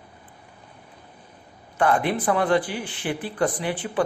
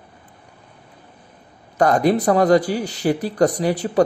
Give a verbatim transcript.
तर आदिम समाजाची शेती कसण्याची पद्धत